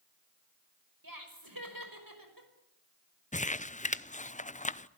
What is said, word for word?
Yes.